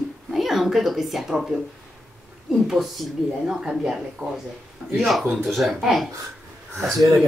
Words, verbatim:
Ma io non credo che sia proprio impossibile, no? Cambiare le cose. Io, io ci conto sempre. Eh. Ma si vede che